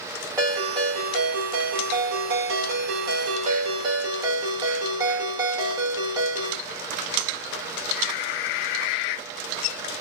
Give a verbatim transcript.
(no speech)